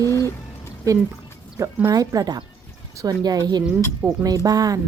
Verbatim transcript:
นี่เป็นดอกไม้ประดับส่วนใหญ่เห็นปลูกในบ้าน